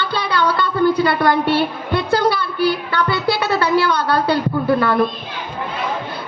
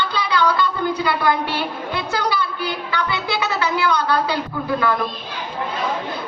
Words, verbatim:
మాట్లాడే అవకాశం ఇచ్చినటువంటి హెచ్ఎం గారికి నా ప్రత్యేకత ధన్యవాదాలు తెలుపుకుంటున్నాను.